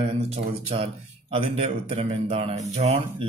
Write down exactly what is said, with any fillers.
എന്ന് ചോദിച്ചാൽ അതിന്റെ ഉത്തരം എന്താണ്? ജോൺ